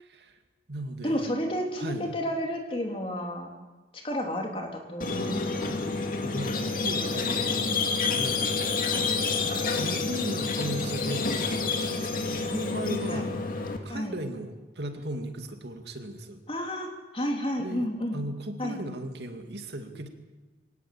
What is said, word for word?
でもなので、それではい。続けてられるっていうのは、力があるからだと思うんですけど。そうですね。日本だと、先ほどおっしゃったように、Spotify ははい。海外のプラットフォームにいくつか登録してるんです。ああ、はいはい、うんで、うん。あの、国はい。内の案件を一切受けて